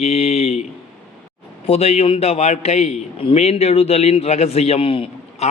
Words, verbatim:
புதையுண்ட வாழ்க்கை மீண்டெழுதலின் இரகசியம்.